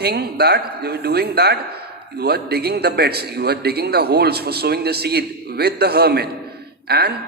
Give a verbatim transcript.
think that you are doing that, you are digging the beds, you are digging the holes for sowing the seed with the hermit, and